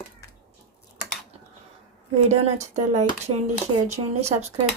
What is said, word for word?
video నచ్చితే like చేయండి, share చేయండి, సబ్స్క్రైబ్